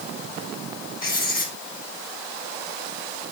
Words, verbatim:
(no speech)